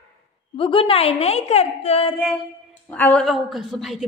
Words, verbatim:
बुगू नाही नाही करतो रे. अहो अहो कसं माहिती